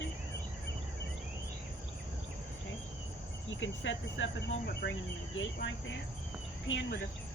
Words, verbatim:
Okay. You can set this up at home by bringing the gate like that. Pin with a